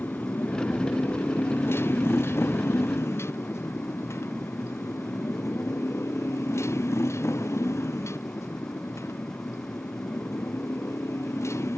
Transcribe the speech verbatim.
(no speech)